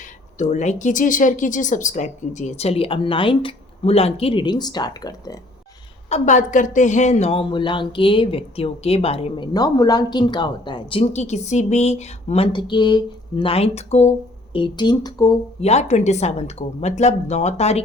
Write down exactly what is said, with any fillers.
तो लाइक कीजिए, शेयर कीजिए, सब्सक्राइब कीजिए। चलिए अब नाइन्थ मूलांक की रीडिंग स्टार्ट करते हैं। अब बात करते हैं नौ मूलांक के व्यक्तियों के बारे में। नौ मूलांक किनका होता है? जिनकी किसी भी मंथ के नाइन्थ को, एटीन्थ को या ट्वेंटी सेवन्थ को, मतलब नौ तारीख